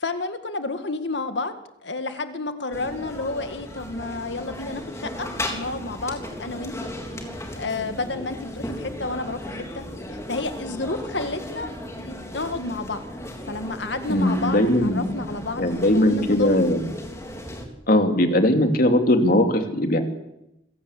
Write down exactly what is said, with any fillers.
فالمهم كنا بنروح ونيجي مع بعض آه، لحد ما قررنا اللي هو ايه، طب ما يلا بينا ناخد شقه ونقعد مع بعض انا وانت، آه، بدل ما انت بتروحي في حته وانا بروح في حته. فهي الظروف خلتنا نقعد مع بعض، فلما قعدنا مع بعض دايما اتعرفنا على بعض يعني دايما من كده. تضامن. اه بيبقى دايما كده برضو المواقف اللي بيع-